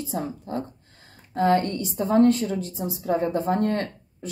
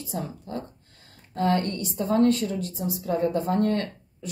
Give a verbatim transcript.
rodzicem, tak? I, i stawanie się rodzicem sprawia, dawanie